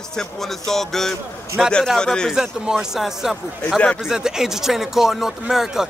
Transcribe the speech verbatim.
Temple and it's all good. Not that I represent the Morris Science Temple. Exactly. I represent the Angels Training Corps in North America